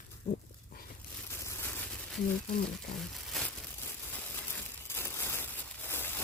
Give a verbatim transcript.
อันนี้ก็เหมือนกัน